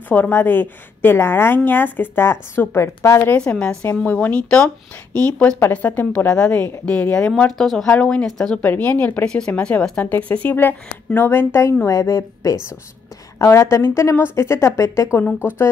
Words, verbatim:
forma de telarañas que está súper padre, se me hace muy bonito y pues para esta temporada de, de Día de Muertos o Halloween está súper bien y el precio se me hace bastante accesible, noventa y nueve pesos. Ahora también tenemos este tapete con un costo de